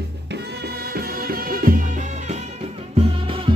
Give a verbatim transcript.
(no speech)